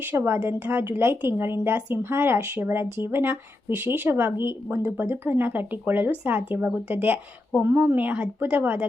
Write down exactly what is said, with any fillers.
ವಿಶೇಷವಾದಂತಹ ಜುಲೈ ತಿಂಗಳಿಂದ ಸಿಂಹ ರಾಶಿಯವರ ಜೀವನ ವಿಶೇಷವಾಗಿ ಒಂದು ಬದುಕನ್ನು ಕಟ್ಟಿಕೊಳ್ಳಲು ಸಾಧ್ಯವಾಗುತ್ತದೆ. ಒಮ್ಮೊಮ್ಮೆ ಅದ್ಭುತವಾದ